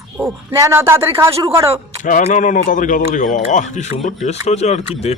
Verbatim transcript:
ও না না তাড়াতাড়ি খাওয়া শুরু করো। না না না তাড়াতাড়ি খাও তাড়াতাড়ি খাও। বাহ কি সুন্দর টেস্ট হয়েছে আর কি দেখ